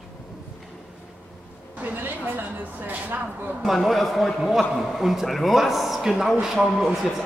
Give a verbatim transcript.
Mein neuer Freund Morten. Und Hallo? Was genau schauen wir uns jetzt